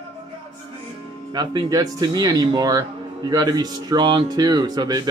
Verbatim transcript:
Nothing gets to me anymore. You got to be strong too, so they